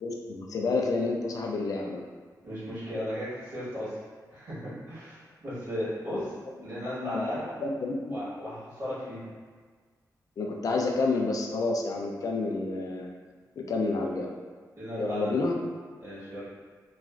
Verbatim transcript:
بص هسيبها لك لان انت صاحب اللعبه. مش مشكلة، أنا جاي خسرت أصلا. بس بص، ننزل على القهوة و- وهخسرك فيها. انا كنت عايز اكمل بس خلاص يا عم نكمل، آه، نكمل على القهوة. ننزل على يلا القهوة. بينا. ماشي، يلا.